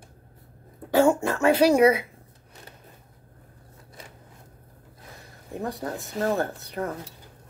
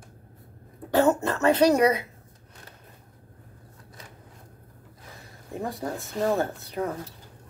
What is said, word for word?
No, not my finger. They must not smell that strong.